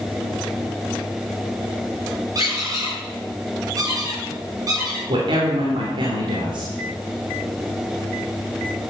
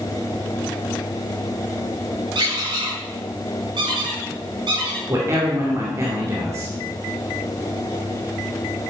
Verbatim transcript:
What everyone in my family does.